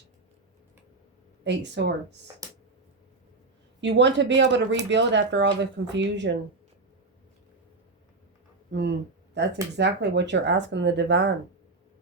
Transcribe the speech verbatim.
Eight Swords. You want to be able to rebuild after all the confusion. Mm, that's exactly what you're asking the divine.